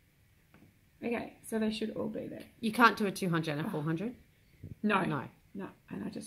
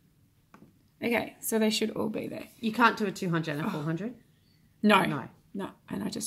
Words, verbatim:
Okay, so they should all be there. You can't do a two hundred and a four hundred? No. No. No, and I just